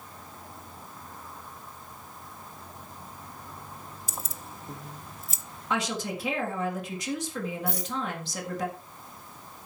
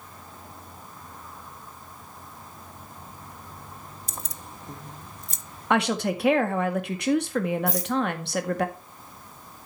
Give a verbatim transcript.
I shall take care how I let you choose for me another time, said Rebecca.